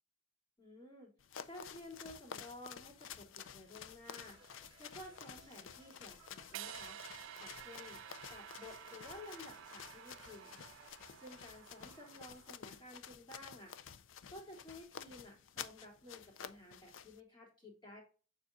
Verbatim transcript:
อืมการเตรียมตัวสำรองให้จะเกิดฉุกเฉินล่วงหน้าแล้วก็ใช้แผนที่แผนผันนะคะอย่างเช่นจัดบทหรือว่าลำดับฉากที่จริงซึ่งการซ้อมจำลองสถานการณ์จริงบ้างอ่ะก็จะช่วยให้ทีมอ่ะพร้อมรับมือกับปัญหาแบบที่ไม่คาดคิดได้